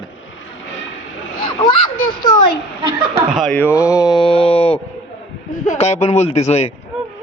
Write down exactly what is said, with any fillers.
वाघ दिसतोय. अयो काय पण बोलतेस वय.